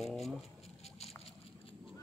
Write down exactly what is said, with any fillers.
Om